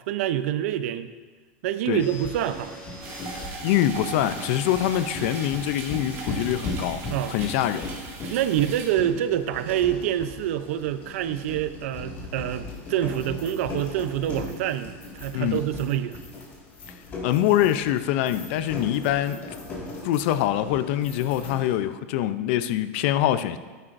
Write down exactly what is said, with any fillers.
芬兰语跟瑞典，那英语都不算哈。英语不算，只是说他们全民这个英语普及率很高，哦、很吓人。那你这个这个打开电视或者看一些呃呃政府的公告或者政府的网站，它它都是什么语？嗯、呃，默认是芬兰语，但是你一般注册好了或者登记之后，它会有这种类似于偏好选